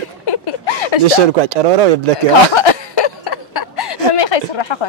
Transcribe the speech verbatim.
ليش نقول أروره يبلك يا ما يخيس الرحقة